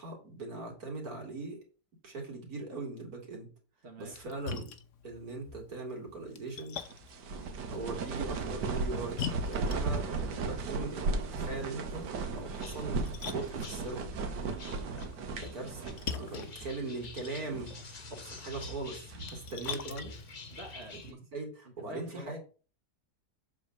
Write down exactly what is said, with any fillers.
بنعتمد عليه بشكل كبير قوي من الباك اند. تمام. بس فعلا ان انت تعمل لوكاليزيشن هو بيجي اكتر من اليو اي، لانها بكون خارج او حصل بطء في السيرفر ده كارثه. انا بتخيل ان الكلام ابسط حاجه خالص، استناه طلع لا وبعدين في حاجه